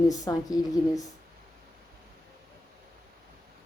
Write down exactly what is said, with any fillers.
sanki ilginiz.